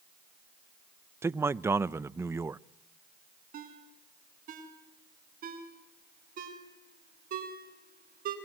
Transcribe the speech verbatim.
Take Mike Donovan of New York.